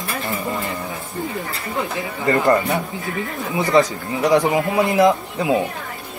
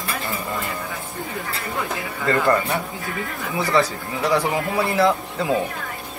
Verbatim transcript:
出るからな難しい。だからそのほんまになでも